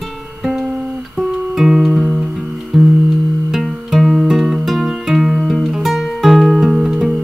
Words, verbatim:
(no speech)